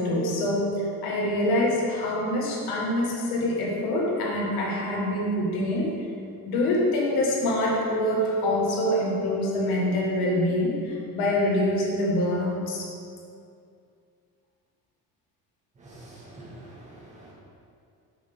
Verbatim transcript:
too. So I realized how much unnecessary effort and I had been putting in. Do you think the smart work also improves the mental well-being by reducing the burnouts?